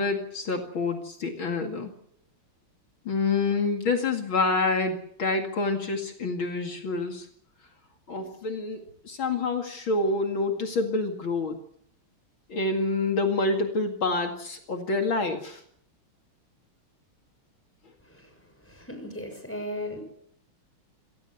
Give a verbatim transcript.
It supports the another. Mm, this is why diet conscious individuals often somehow show noticeable growth in the multiple parts of their life. Yes, and